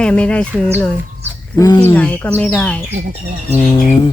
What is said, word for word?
แม่ไม่ได้ซื้อเลยซื้อที่ไหนก็ไม่ได้อืม